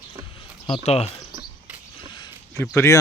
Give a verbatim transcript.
Hatta piperya